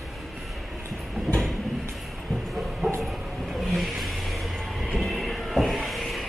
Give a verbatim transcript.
(no speech)